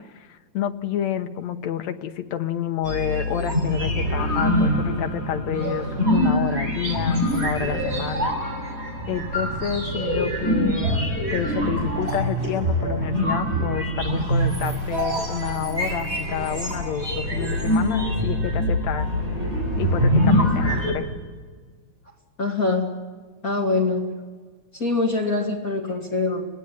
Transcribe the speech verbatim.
No piden como que un requisito mínimo de horas que debes de trabajar, puedes ubicarte tal vez una hora al día, una hora a la semana. Entonces, si lo que te, se te dificulta es el tiempo por la universidad, pues tal vez conectarte una hora en cada una de los fines de semana, si es que te aceptan hipotéticamente en la empresa. Ajá. Ah, bueno. Sí, muchas gracias por el consejo.